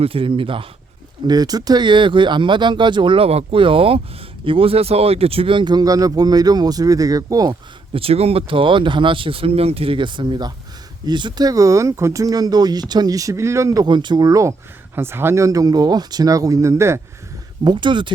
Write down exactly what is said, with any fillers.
드립니다. 네, 주택의 거의 앞마당까지 올라왔고요. 이곳에서 이렇게 주변 경관을 보면 이런 모습이 되겠고, 지금부터 하나씩 설명드리겠습니다. 이 주택은 건축연도 이천이십일 년도 건축으로 한 사 년 정도 지나고 있는데 목조주택